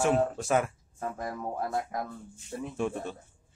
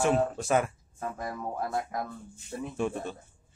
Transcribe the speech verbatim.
langsung besar sampai mau anakan benih tuh tuh tuh